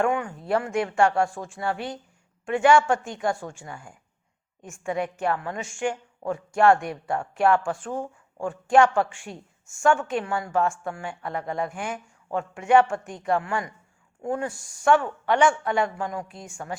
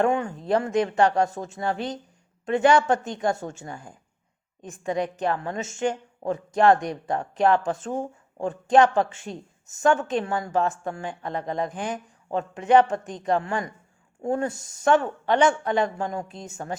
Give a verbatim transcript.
वरुण यम देवता का सोचना भी प्रजापति का सोचना है। इस तरह क्या मनुष्य और क्या देवता, क्या पशु और क्या पक्षी, सबके मन वास्तव में अलग अलग हैं और प्रजापति का मन उन सब अलग अलग मनों की समझ